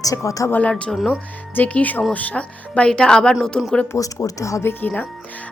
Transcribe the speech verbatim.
সে কথা বলার জন্য যে কি সমস্যা বা এটা আবার নতুন করে পোস্ট করতে হবে কি না।